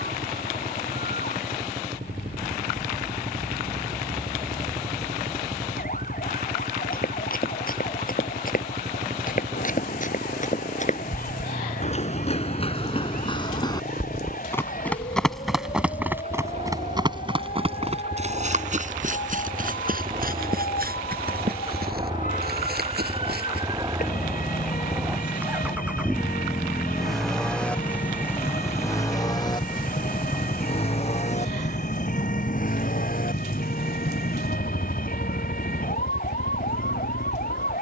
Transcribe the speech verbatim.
(no speech)